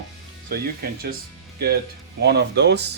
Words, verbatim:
So you can just get one of those